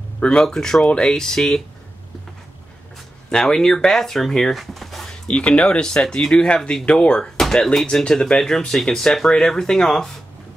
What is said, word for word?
remote controlled A C. Now in your bathroom here, you can notice that you do have the door that leads into the bedroom, so you can separate everything off.